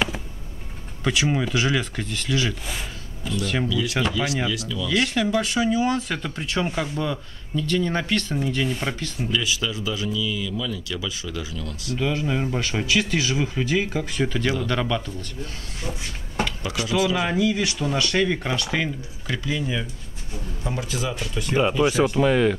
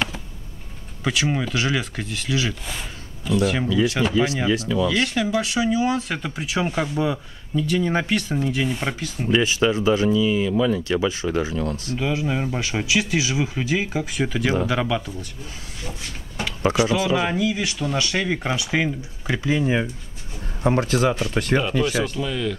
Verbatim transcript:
почему эта железка здесь лежит. Да. Всем будет есть, сейчас есть, понятно. Есть, нюанс. Есть небольшой нюанс, это причем как бы нигде не написано, нигде не прописано. Я считаю, что даже не маленький, а большой даже нюанс. Даже, наверное, большой. Чисто из живых людей, как все это дело да. дорабатывалось. Покажем что сразу. На Ниве, что на Шеве, кронштейн, крепление, амортизатор, то есть верхняя да, то есть часть. Вот мы